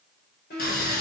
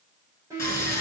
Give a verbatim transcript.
(no speech)